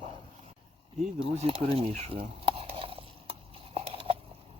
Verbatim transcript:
І, друзі, перемішую.